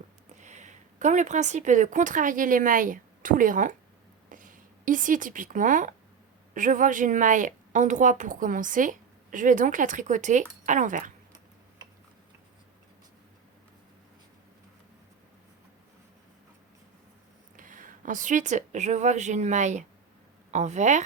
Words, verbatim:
Comme le principe est de contrarier les mailles tous les rangs, ici typiquement, je vois que j'ai une maille en droit pour commencer, je vais donc la tricoter à l'envers. Ensuite, je vois que j'ai une maille en vert,